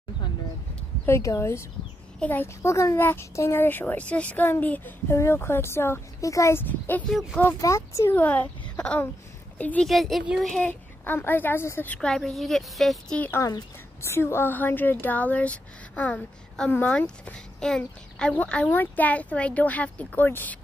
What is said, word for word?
Hey guys. Hey guys, welcome back to another short. It's just going to be a real quick. So, because if you go back to, uh, um, because if you hit, um, a thousand subscribers, you get fifty, um, to a hundred dollars, um, a month. And I want, I want that so I don't have to go to school.